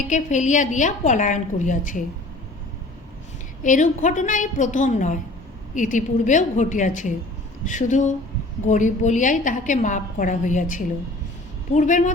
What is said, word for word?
কে ফেলিয়া দিয়া পলায়ন করিয়াছে। এরূপ ঘটনা এই প্রথম নয়, ইতিপূর্বেও ঘটিয়াছে, শুধু গরিব বলিয়াই তাহাকে মাপ করা হইয়াছিল। পূর্বের